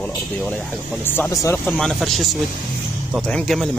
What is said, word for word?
ولا ارضيه ولا اي حاجه خالص. صاحب السياره اختار معانا فرش اسود، تطعيم جملي.